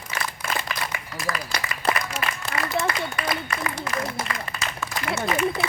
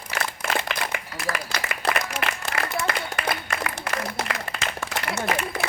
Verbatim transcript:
Ang